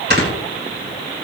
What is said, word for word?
(no speech)